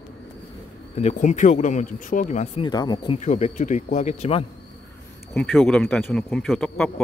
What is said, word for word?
이제 곰표 그러면 좀 추억이 많습니다. 뭐 곰표 맥주도 있고 하겠지만 곰표 그럼 일단 저는 곰표 떡밥과